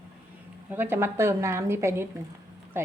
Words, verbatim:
แล้วก็จะมาเติมน้ำนี่ไปนิดนึง